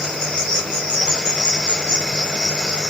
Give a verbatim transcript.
(no speech)